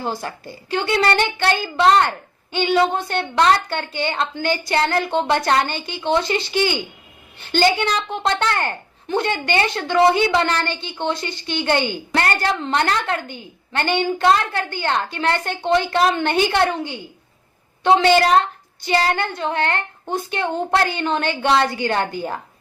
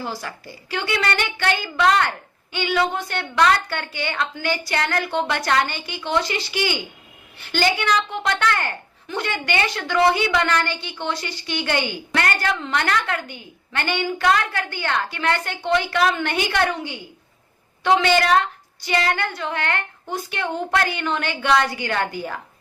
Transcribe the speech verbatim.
हो सकते, क्योंकि मैंने कई बार इन लोगों से बात करके अपने चैनल को बचाने की कोशिश की, लेकिन आपको पता है मुझे देशद्रोही बनाने की कोशिश की गई। मैं जब मना कर दी, मैंने इनकार कर दिया कि मैं ऐसे कोई काम नहीं करूंगी, तो मेरा चैनल जो है उसके ऊपर इन्होंने गाज गिरा दिया।